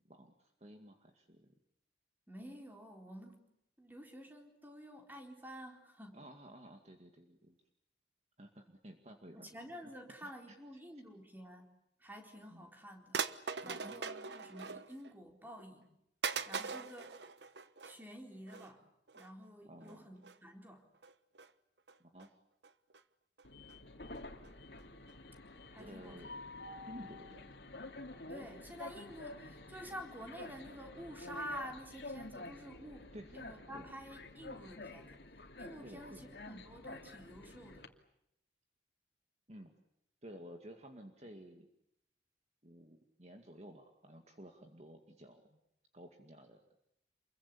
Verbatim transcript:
网飞吗？还是没有，我们留学生都用爱一帆啊。啊啊啊啊！对对对对对，那怪会有我点前阵子看了一部印度片，还挺好看的，叫做那个什么《因果报应》，然后是个悬疑的吧，然后有啊很多反转，啊，还挺好看。印度的片子。对，现在印度就像国内的那个误杀啊，那些片子都是误对那个翻对拍印度的片子，印度片子其实很多都挺优秀的。嗯，对的，我觉得他们这五年左右吧，好像出了很多比较高评价的